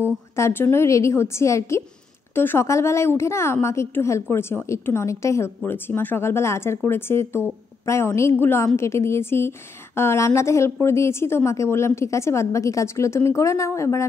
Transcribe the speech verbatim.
তার জন্যই রেডি হচ্ছি আর কি। তো সকালবেলায় উঠে না মাকে একটু হেল্প করেছি, একটু না অনেকটাই হেল্প করেছি। মা সকালবেলা আচার করেছে, তো প্রায় অনেকগুলো আম কেটে দিয়েছি, রান্নাতে হেল্প করে দিয়েছি। তো মাকে বললাম ঠিক আছে বাদবাকি কাজগুলো তুমি করে নাও, এবার